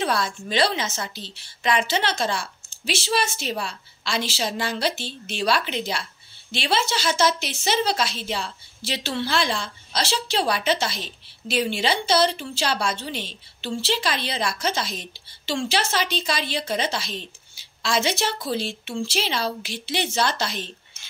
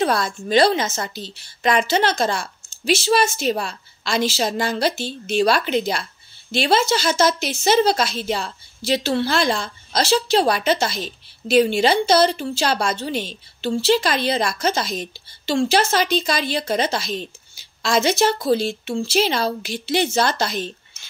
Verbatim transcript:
आशीर्वाद मिळवण्यासाठी प्रार्थना करा, विश्वास ठेवा आणि शरणागती देवाकडे द्या. देवाच्या हातात ते सर्व काही द्या जे तुम्हाला अशक्य वाटत आहे. देव निरंतर तुमच्या बाजूने तुमचे कार्य राखत आहेत, तुमच्यासाठी कार्य करत आहेत. आजच्या खोलीत तुमचे नाव घेतले जात आहे.